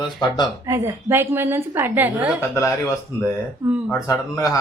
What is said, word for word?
పడ్డాను బైక్ మీద నుంచి పడ్డాను. పెద్ద లారీ వస్తుంది, వాడు సడన్ గా